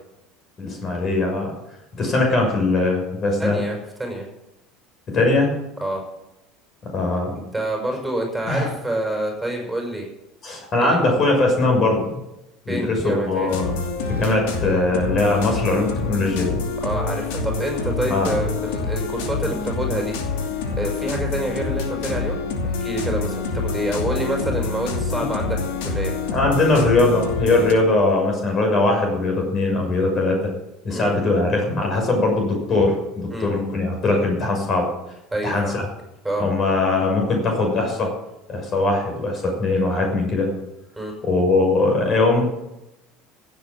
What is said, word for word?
الإسماعيلية آه. أنت السنة كام في الباسنة؟ تانية، في تانية. في تانية؟ اه. آه. انت برضو انت عارف، آه، طيب قول لي. أنا عندي أخويا في أسنان برضه فين؟ في بيدرسوا جامعة ايه؟ آه، في جامعة آه، اللي هي مصر للعلوم والتكنولوجيا. اه عارف. طب انت طيب، آه، آه. في ال- الكورسات اللي بتاخدها دي، آه، في حاجة تانية غير اللي انت قلت لي عليهم؟ احكي لي كده مثلا بتاخد ايه، او قول لي مثلا المواد الصعبة عندك في الكلية. عندنا الرياضة، هي الرياضة مثلا رياضة واحد ورياضة اتنين أو رياضة تلاتة. دي ساعات بتبقى عارفها على حسب برضه الدكتور، الدكتور امم. ممكن يحط لك امتحان صعب، ايوه امتحان سهل. فاهمك أو اه. ما ممكن تاخد إحصاء، إحصاء واحد وإحصاء اتنين وحاجات من كده. امم. ويوم